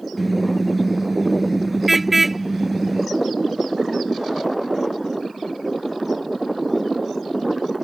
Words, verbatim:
(no speech)